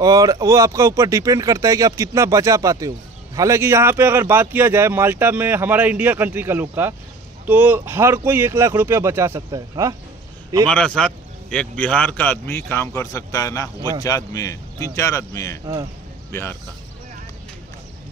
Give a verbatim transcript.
और वो आपका ऊपर डिपेंड करता है कि आप कितना बचा पाते हो। हालांकि यहाँ पे अगर बात किया जाए माल्टा में हमारा इंडिया कंट्री का लोग का, तो हर कोई एक लाख रुपया बचा सकता है। हाँ, हमारा साथ एक बिहार का आदमी काम कर सकता है ना, वो चार आदमी है, तीन चार आदमी है बिहार का।